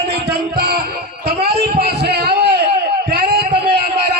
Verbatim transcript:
જનતા તમારી પાસે આવે ત્યારે તમે અમારા